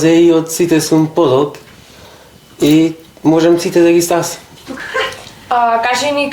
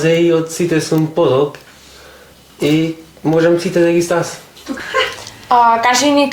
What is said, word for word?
Eu citesc un polop e môžem citať takisto. Každý